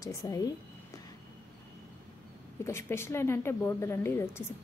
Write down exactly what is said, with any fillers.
వచ్చేసాయి. ఇక స్పెషల్ ఏంటంటే బోర్డర్ అండి, ఇది వచ్చేసి